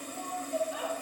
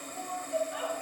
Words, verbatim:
(no speech)